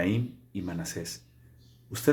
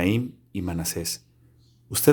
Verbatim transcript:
Efraín y Manasés.